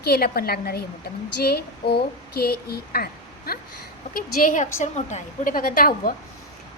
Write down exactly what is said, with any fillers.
केला पण लागणार आहे हे मोठं, म्हणजे जे ओ के ई आर. हां, ओके. जे हे अक्षर मोठं आहे. पुढे बघा दहावं,